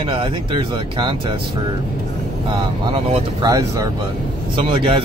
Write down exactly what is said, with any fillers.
I think there's a contest for, um, I don't know what the prizes are, but some of the guys